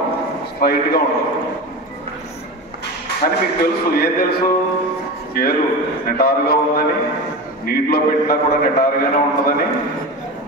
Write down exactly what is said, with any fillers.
స్ట్రైట్గా ఉంటుంది. కానీ మీకు తెలుసు, ఏం తెలుసు, స్కేలు నిటారుగా ఉందని, నీటిలో పెట్టినా కూడా నిటారుగానే ఉంటుందని,